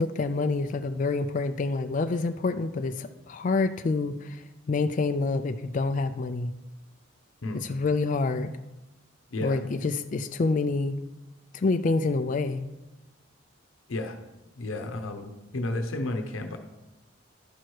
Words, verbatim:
look that money is like a very important thing. Like love is important, but it's hard to maintain love if you don't have money. Mm. It's really hard. Yeah. Or it just it's too many too many things in the way. Yeah. Yeah. Um, you know, they say money can't buy